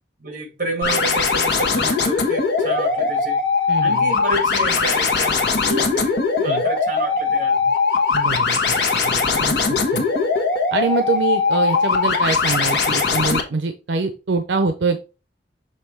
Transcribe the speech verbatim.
म्हणजे प्रेम छान वाटले त्याचे. आणखी बरेचसे छान वाटले ते गाणं. आणि मग तुम्ही अ, ह्याच्याबद्दल काय सांगाल की म्हणजे काही तोटा होतोय